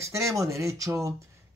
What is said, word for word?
extremo derecho